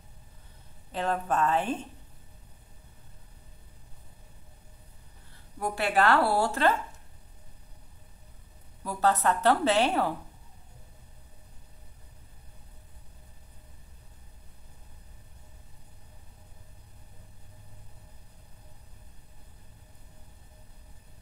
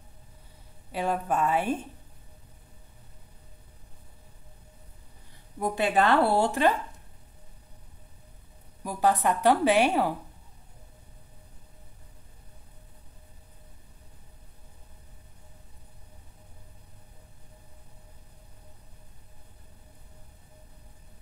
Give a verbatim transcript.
ela vai. Vou pegar a outra. Vou passar também, ó.